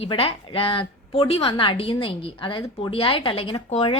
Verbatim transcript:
ഇവിടെ പൊടി വന്ന് അടിയുന്നെങ്കിൽ, അതായത് പൊടിയായിട്ടല്ല ഇങ്ങനെ കുഴ